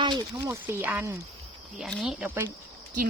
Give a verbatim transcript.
ได้ทั้งหมดสี่อันสี่อันนี้เดี๋ยวไปกิน